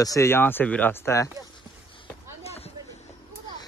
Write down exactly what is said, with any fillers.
जैसे यहाँ से भी रास्ता है।